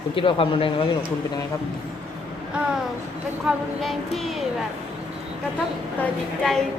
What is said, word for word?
คุณคิดว่าความรุนแรงของคุณเป็นยังไงครับเออเป็นความรุนแรงที่แบบกระทบต่อจิตใจ